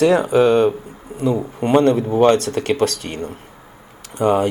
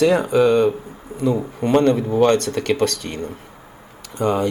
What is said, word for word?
Це, ну, у мене відбувається таке постійно.